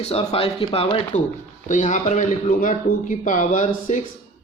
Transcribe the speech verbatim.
six और five की power to, तो यहाँ पर मैं लिख लूँगा टू की पावर सिक्स